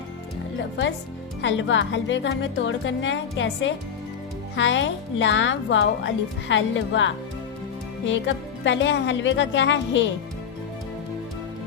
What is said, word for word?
लफ्ज़ हलवा, हलवे का हमें तोड़ करना है। कैसे? हाय लाम वाओ अलिफ हलवा। हे का पहले हलवे का क्या है? हे।